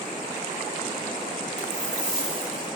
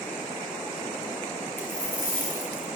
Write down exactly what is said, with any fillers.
(no speech)